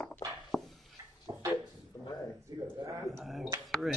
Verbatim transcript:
Six. Mag three.